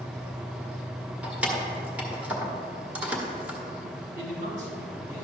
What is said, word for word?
He did not.